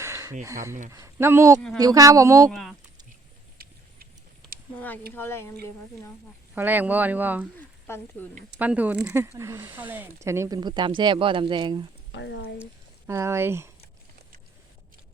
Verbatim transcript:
นี่คำนะน้ำมูกหิวข้าวบ่มูกเมื่อวานกินข้าวแรงน้ำเดียวครับพี่น้องค่ะข้าวแรงบ่นี่บ่ปั้นทุนปั้นทุนปั้นทุนข้าวแรงฉันนี้เป็นผู้ตามแซ่บบ่ตามแซงอร่อยอร่อย